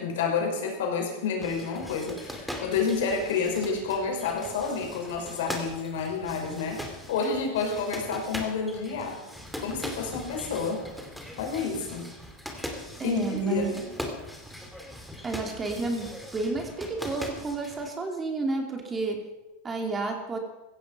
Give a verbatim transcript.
Agora que você falou isso, eu me lembrei de uma coisa. Quando a gente era criança, a gente conversava sozinho com os nossos amigos imaginários, né? Hoje a gente pode conversar com o modelo de I A, como se fosse uma pessoa. Olha isso. É, mas eu acho que aí já é bem mais perigoso conversar sozinho, né? Porque a I A pode